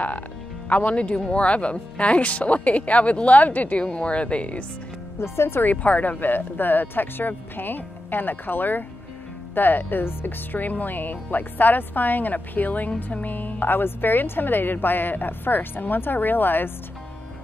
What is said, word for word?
Uh, I want to do more of them, actually. I would love to do more of these. The sensory part of it, the texture of paint and the color, that is extremely like satisfying and appealing to me. I was very intimidated by it at first, and once I realized